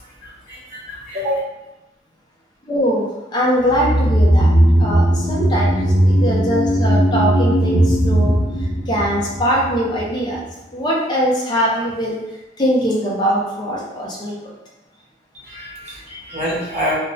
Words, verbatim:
Oh, I'm glad to hear that. Uh, sometimes uh, just uh, talking things through can spark new ideas. What else have you been thinking about for personal growth? Well, I